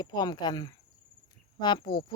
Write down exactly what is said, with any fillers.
พร้อมกันว่าปลูก